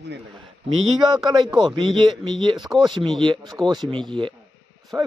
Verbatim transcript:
右側から行こう。右へ、右へ、少し右へ、少し右へ。